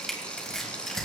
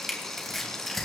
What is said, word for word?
(no speech)